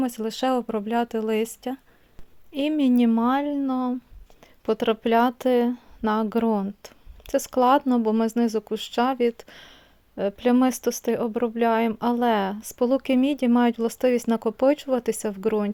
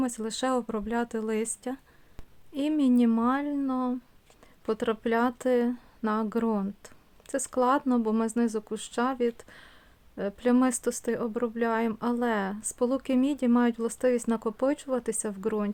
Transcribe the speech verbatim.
Лише обробляти листя і мінімально потрапляти на ґрунт. Це складно, бо ми знизу куща від плямистостей обробляємо, але сполуки міді мають властивість накопичуватися в ґрунті.